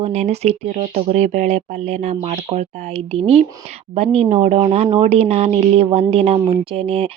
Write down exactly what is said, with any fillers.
ನೆನೆಸಿಟ್ಟಿರೋ ತೊಗರಿಬೇಳೆ ಪಲ್ಯನ ಮಾಡ್ಕೊಳ್ತಾ ಇದ್ದೀನಿ. ಬನ್ನಿ ನೋಡೋಣ. ನೋಡಿ ನಾನಿಲ್ಲಿ ಒಂದಿನ ಮುಂಚೆನೇ